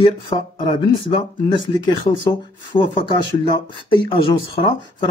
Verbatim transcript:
فراه بالنسبه للناس اللي كيخلصوا في فكاش ولا في اي اجونس اخرى